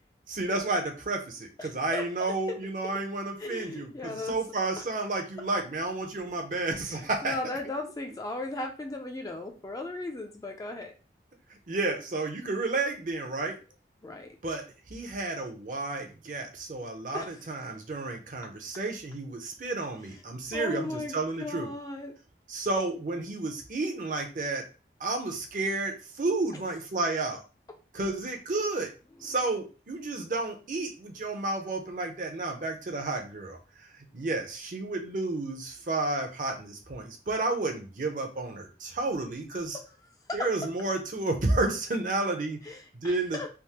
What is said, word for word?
See, that's why I had to preface it, because I ain't know, you know, I ain't want to offend you. Because yeah, so far it sounds like you like me. I don't want you on my bad side. No, that, those things always happen to me, you know, for other reasons, but go ahead. Yeah, so you can relate then, right? Right. But he had a wide gap, so a lot of times during conversation, he would spit on me. I'm serious. Oh I'm just telling God. the truth. So when he was eating like that, I was scared food might fly out, because it could. So you just don't eat with your mouth open like that. Now, back to the hot girl. Yes, she would lose five hotness points, but I wouldn't give up on her totally, because there is more to a personality than the